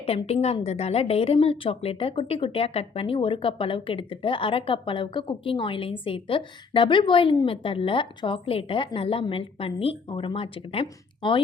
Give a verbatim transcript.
டெம்டிங்காக இருந்ததால் diary milk சாக்லேட்டை குட்டி குட்டியாக கட் பண்ணி ஒரு கப் அளவுக்கு எடுத்துகிட்டு அரை கப் அளவுக்கு குக்கிங் ஆயிலையும் சேர்த்து டபுள் பாயிலிங் மெத்தடில் சாக்லேட்டை நல்லா மெல்ட் பண்ணி ஓரமாக வச்சுக்கிட்டேன். ஆயில்